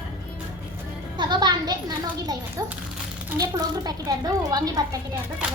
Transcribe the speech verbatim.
ತಗೋ ಬಾ ಅಂದೆ ನಾನು ಹೋಗಿಲ್ಲ ಇವತ್ತು. ಹಂಗೆ ಪುಳೋಗ್ರ ಪ್ಯಾಕೆಟ್ ಎರಡು, ವಾಂಗಿ ಬಾತ್ ಪ್ಯಾಕೆಟ್ ಎರಡು ತಗೋ